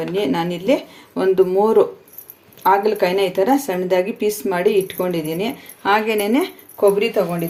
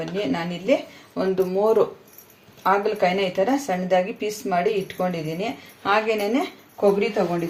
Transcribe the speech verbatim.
ಅಲ್ಲಿ ನಾನಿಲ್ಲಿ ಒಂದು ಮೂರು ಹಾಗಲಕಾಯಿನ ಈ ತರ ಸಣ್ಣದಾಗಿ ಪೀಸ್ ಮಾಡಿ ಇಟ್ಕೊಂಡಿದ್ದೀನಿ. ಹಾಗೇನೇನೆ ಕೊಬ್ಬರಿ ತಗೊಂಡಿದ್ದೀನಿ.